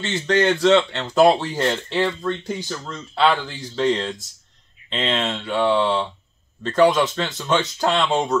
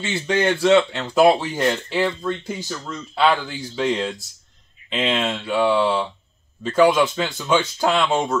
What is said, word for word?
these beds up and thought we had every piece of root out of these beds, and uh, because I've spent so much time over